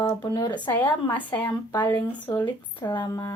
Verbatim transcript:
Menurut saya masa yang paling sulit selama